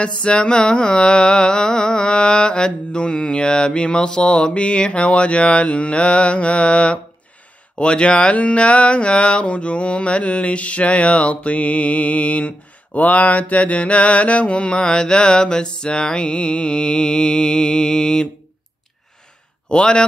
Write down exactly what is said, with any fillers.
السماء الدنيا بمصابيح وجعلناها وجعلناها رجوما للشياطين واعتدنا لهم عذاب السعير.